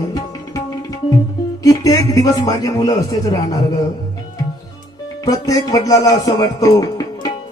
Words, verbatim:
कित्येक दिवस माझी मुलं असेच राहणार ग. प्रत्येक वडिलाला असं वाटतो